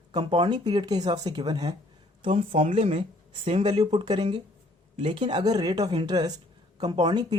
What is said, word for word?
compounding period के हिसाब से गिवन है तो हम फॉर्मूले में सेम वैल्यू पुट करेंगे, लेकिन अगर रेट ऑफ इंटरेस्ट कंपाउंडिंग